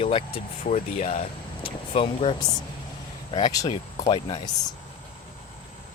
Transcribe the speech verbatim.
elected for the uh, foam grips are actually quite nice.